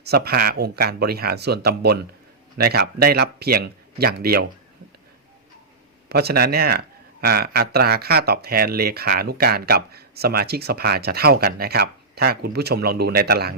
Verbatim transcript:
สภาองค์การบริหารส่วนตำบลนะครับได้รับเพียงอย่างเดียวเพราะฉะนั้นเนี่ยอัตราค่าตอบแทนเลขานุการกับสมาชิกสภาจะเท่ากันนะครับถ้าคุณผู้ชมลองดูในตาราง